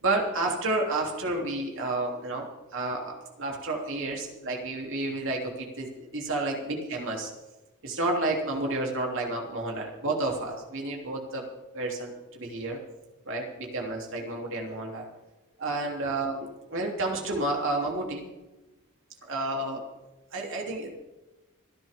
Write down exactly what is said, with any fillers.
But after after we uh, you know uh, after years, like we we will like, okay, this, these are like big emas. It's not like Mahmood, it's not like Mo- Mohanlal. Both of us, we need both the person to be here, right? Big emas like Mammootty and Mohanlal. And um, when it comes to Ma- uh, Mammootty, uh, I, I think